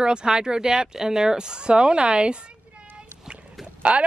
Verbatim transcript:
Girls Hydro Depth, and they're so nice. I don't